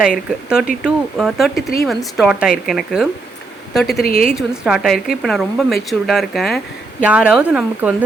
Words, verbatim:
ஆயிருக்கு. Thirty two thirty three வந்து start ஆயிருக்கு. எனக்கு தேர்ட்டி த்ரீ ஏஜ் வந்து ஸ்டார்ட் ஆயிருக்கு. இப்போ நான் ரொம்ப மெச்சூர்டாக இருக்கேன். யாராவது நமக்கு வந்து